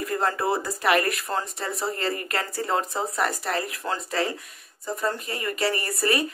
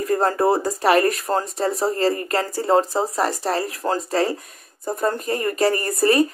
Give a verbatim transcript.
if you want to the stylish font style, so here you can see lots of stylish font style. So from here you can easily